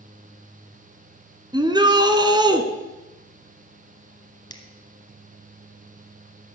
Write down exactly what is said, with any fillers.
No!